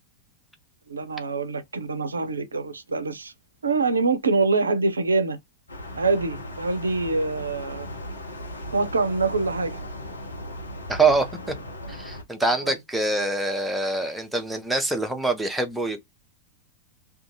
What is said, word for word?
اللي انا اقول لك ان انا صاحبي بيتجوز، لا لسه. آه يعني ممكن والله حد يفاجئنا عادي. عندي آه، اتوقع منها كل حاجه. اه. انت عندك آه، انت من الناس اللي هم بيحبوا